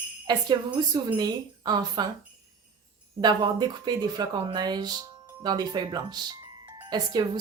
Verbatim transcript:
Est-ce que vous vous souvenez, enfant, d'avoir découpé des flocons de neige dans des feuilles blanches? Est-ce que vous